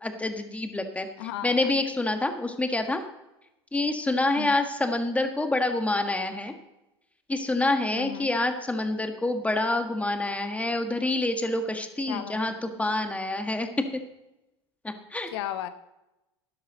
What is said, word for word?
अच्छा, अजीब लगता है। मैंने हाँ। भी एक सुना था, उसमें क्या था कि सुना है हम्म। आज समंदर को बड़ा गुमान आया है, कि सुना है कि हम्म। आज समंदर को बड़ा गुमान आया है, उधर ही ले चलो कश्ती क्या बात जहां है। तूफान आया है। क्या बात।